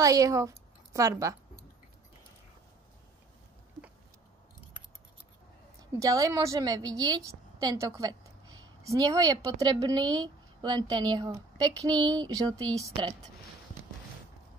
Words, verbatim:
jeho farba. Ďalej môžeme vidieť tento kvet. Z neho je potrebný len ten jeho pekný žltý stred.